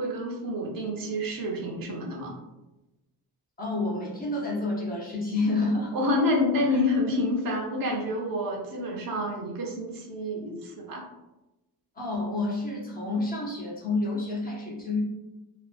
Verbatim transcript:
会跟父母定期视频什么的吗？哦，我每天都在做这个事情。哇，那你那你很频繁，我感觉我基本上一个星期一次吧。哦，我是从上学从留学开始，就是